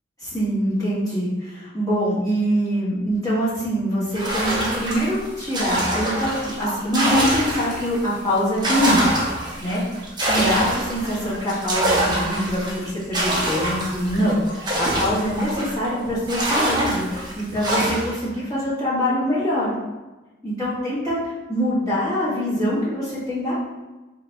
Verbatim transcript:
Sim, entendi. Bom, e então, assim, você tem que primeiro tirar essa assim, não vamos pensar que o a pausa é ruim, né. Tirar essa sensação que a pausa é ruim, que vai fazer você perder tempo, não. A pausa é necessária para a sua saúde e para você conseguir fazer o trabalho melhor. Então tenta mudar a visão que você tem da